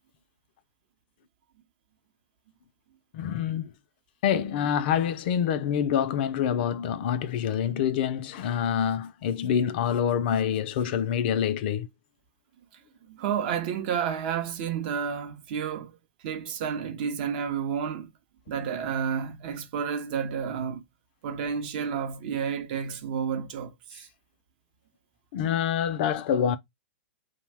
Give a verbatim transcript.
Mhm. Hey, uh, have you seen that new documentary about uh, artificial intelligence? Uh, it's been all over my uh, social media lately. Oh, I think uh, I have seen the few clips, and it is an uh, one that uh, explores that uh, potential of A I takes over jobs. Uh, that's the one.